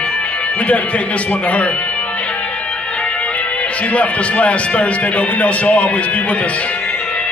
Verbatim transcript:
We dedicate this one to her. She left us last Thursday, but we know she'll always be with us.